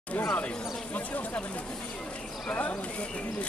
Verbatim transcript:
Wat stilstellen niet.